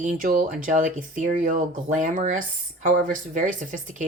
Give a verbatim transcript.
angel, angelic, ethereal, glamorous, however, it's very sophisticated.